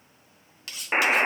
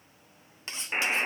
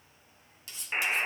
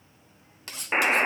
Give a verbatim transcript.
(no speech)